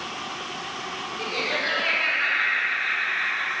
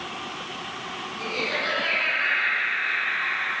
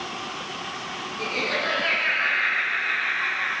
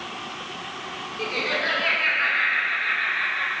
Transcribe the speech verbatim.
(no speech)